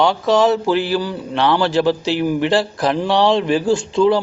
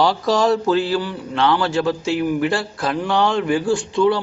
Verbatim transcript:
வாக்கால் புரியும் நாம ஜபத்தையும் விட கண்ணால் வெகு ஸ்தூலம்